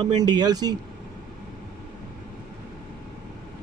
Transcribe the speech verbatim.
I'm in D L C.